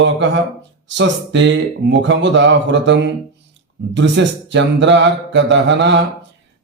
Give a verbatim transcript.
శ్లోకః స్వస్తే ముఖముదాహృతం దృశ్యశ్చంద్రార్కదహన